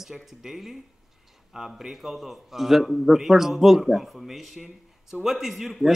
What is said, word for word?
checked daily. Uh, breakout of uh, the, the breakout first bull confirmation. So what is your question?